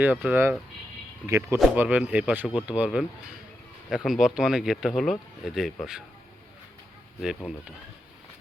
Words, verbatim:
আপনারা গেট করতে পারবেন, এই পাশেও করতে পারবেন। এখন বর্তমানে গেটটা হলো এই যে এই পাশে যে পর্যন্ত।